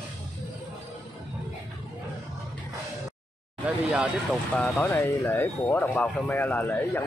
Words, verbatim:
Đây bây giờ tiếp tục à, tối nay lễ của đồng bào Khmer là lễ dân